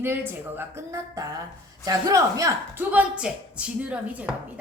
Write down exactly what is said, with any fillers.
비늘 제거가 끝났다. 자, 그러면 두 번째 지느러미 제거입니다.